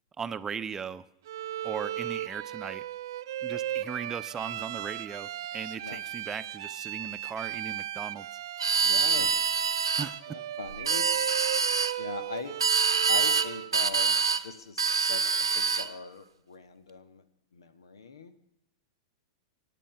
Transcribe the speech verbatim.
on the radio or in the air tonight, just hearing those songs on the radio, and it takes me back to just sitting in the car eating McDonald's. Yeah. Funny. Yeah, I I think uh, this is such a bizarre random memory.